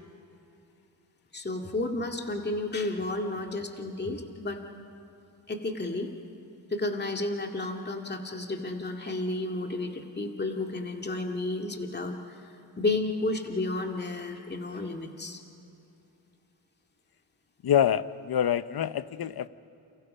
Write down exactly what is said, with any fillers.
So, food must continue to evolve not just in taste but ethically, recognizing that long term success depends on healthy, motivated people who can enjoy meals without being pushed beyond their you know limits. Yeah, you're right. You know, ethical